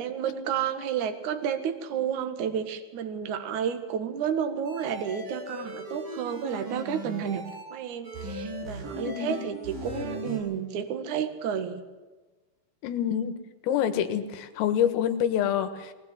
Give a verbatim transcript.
Đang bên con hay là có đang tiếp thu hông? Tại vì mình gọi cũng với mong muốn là để cho con họ tốt hơn với lại báo cáo tình hình học tập của em, mà hỏi như thế thì chị cũng ừm, chị cũng thấy kỳ. Ừm, đúng rồi chị. Hầu như phụ huynh bây giờ